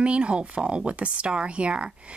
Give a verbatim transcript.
Remain hopeful with the star here.